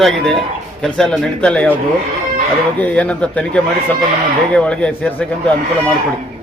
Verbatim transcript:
ಆಗಿದೆ, ಕೆಲಸ ಎಲ್ಲ ನಡೀತಾ ಇಲ್ಲ ಯಾವುದು. ಅದ್ರ ಬಗ್ಗೆ ಏನಂತ ತನಿಖೆ ಮಾಡಿ ಸ್ವಲ್ಪ ನಮ್ಮ ಬೇಗ ಒಳಗೆ ಸೇರ್ಸೋಕ್ಕಂತ ಅನುಕೂಲ ಮಾಡಿಕೊಡಿ.